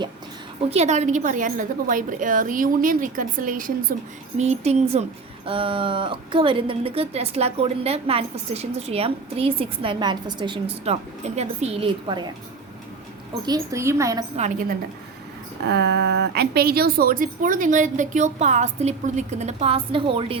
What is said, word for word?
Okay, അതാണ് എനിക്ക് പറയാനുള്ളത്. അപ്പോൾ വൈബ്രേ റിയൂണിയൻ റീകൺസിലേഷൻസും മീറ്റിങ്സും ഒക്കെ വരുന്നുണ്ട്. നിങ്ങൾക്ക് ടെസ്ല കോഡിൻ്റെ മാനിഫെസ്റ്റേഷൻസ് ചെയ്യാം. ത്രീ സിക്സ് നയൻ മാനിഫെസ്റ്റേഷൻസ് കേട്ടോ, എനിക്കത് ഫീൽ ചെയ്ത് പറയാം. ഓക്കെ, ത്രീയും നയനൊക്കെ കാണിക്കുന്നുണ്ട്. ആൻഡ് പേജ് ഓഫ് സോർട്സ്, ഇപ്പോഴും നിങ്ങൾ എന്തൊക്കെയോ പാസ്റ്റിൽ ഇപ്പോഴും നിൽക്കുന്നുണ്ട്. പാസ്റ്റിനെ ഹോൾഡ് ചെയ്ത്